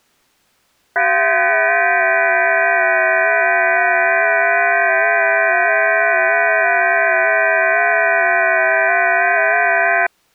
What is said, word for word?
(no speech)